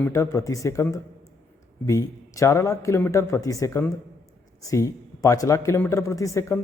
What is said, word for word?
kilometre प्रति second, बी चार lakh kilometre प्रति सेकंद, सी पाँच लाख किलोमीटर प्रति सेकंद,